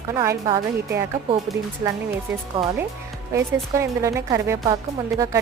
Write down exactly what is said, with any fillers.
కానీ ఆయిల్ బాగా హీట్ అయ్యాక పోపు దినుసులన్నీ వేసేసుకోవాలి. వేసేసుకొని ఇందులోనే కరివేపాకు ముందుగా